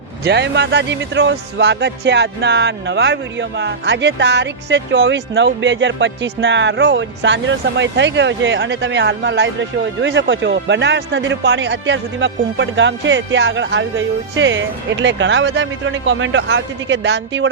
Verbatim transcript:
જય માતાજી મિત્રો, સ્વાગત છે આજના નવા વિડીયોમાં। આજે તારીખ છે ચોવીસ નવ બે હજાર પચીસ ના રોજ સાંજનો સમય થઈ ગયો છે અને તમે હાલમાં લાઈવ દ્રશ્યો જોઈ શકો છો। બનાસ નદીનું પાણી અત્યાર સુધીમાં કુંપટ ગામ છે ત્યાં આગળ આવી ગયું છે। એટલે ઘણા બધા મિત્રોની કોમેન્ટો આવતી હતી કે દાંતીવાડા